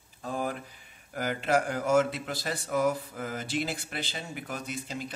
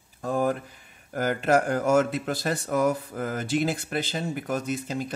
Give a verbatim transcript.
or uh, or the process of uh, gene expression, because these chemicals